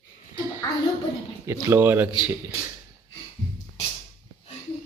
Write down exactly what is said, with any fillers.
એટલો ફરક છે.